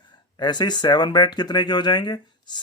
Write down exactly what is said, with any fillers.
ऐसे ही seven bat कितने के हो जाएंगे,